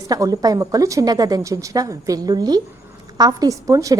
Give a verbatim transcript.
ఉల్లిపాయ ముక్కలు, చిన్నగా దంచిన వెల్లుల్లి, హాఫ్ టీ స్పూన్